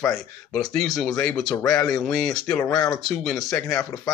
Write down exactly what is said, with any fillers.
fight. But Stevenson was able to rally and win, still a round or two in the second half of the fight.